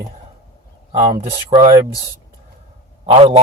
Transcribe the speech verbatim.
um, describes our